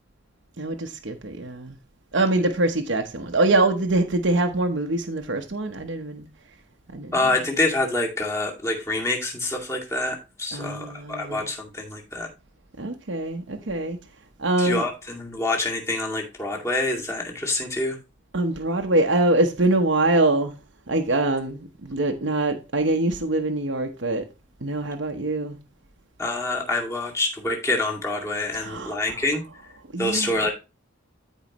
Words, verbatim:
I would just skip it, yeah. I mean, the Percy Jackson ones. Oh yeah, oh, did they did they have more movies than the first one? I didn't even I didn't Uh, I know. think they've had like uh like remakes and stuff like that. So I, I Uh, watched something like that. okay, okay. Do you Um, often watch anything on like Broadway? Is that interesting to you? on Broadway. Oh, it's been a while. Like um, the not. I used to live in New York, but no. How about you? Uh, I watched Wicked on Broadway and Lion King. Those two are Yeah. like